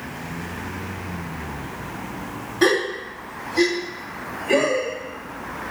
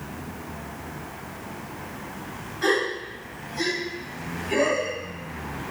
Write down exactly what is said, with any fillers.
(no speech)